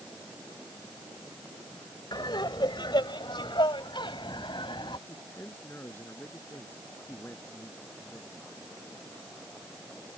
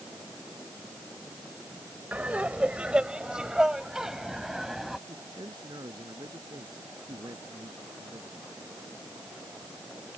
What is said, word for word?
Tense nerves and a rigid face, he went to meet the